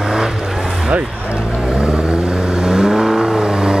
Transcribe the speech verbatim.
Hey.